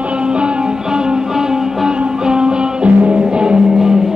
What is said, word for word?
(no speech)